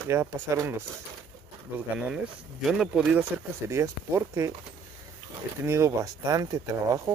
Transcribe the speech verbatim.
ya pasaron los, los ganones. Yo no he podido hacer cacerías porque he tenido bastante trabajo.